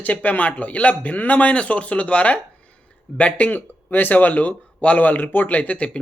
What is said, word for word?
చెప్పే మాటలు ఇలా భిన్నమైన సోర్సుల ద్వారా బెట్టింగ్ వేసేవాళ్ళు వాళ్ళ వాళ్ళ రిపోర్ట్లు అయితే తెప్పించారు.